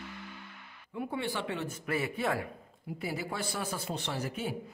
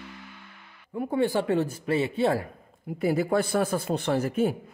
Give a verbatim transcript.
Vamos começar pelo display aqui, olha. Entender quais são essas funções aqui.